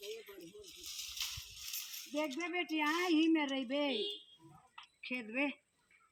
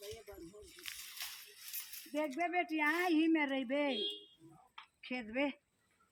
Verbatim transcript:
देखबे बेटिया ही में रहबे खेदबे